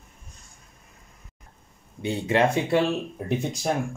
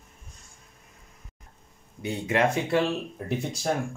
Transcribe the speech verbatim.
The graphical depiction